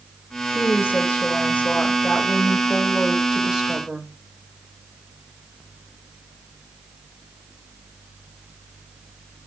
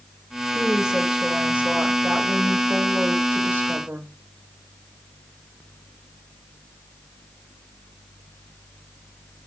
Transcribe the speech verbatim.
Truly, said Sir Launcelot, that were me full loath to discover.